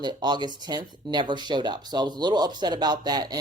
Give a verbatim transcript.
August tenth never showed up. So I was a little upset about that. And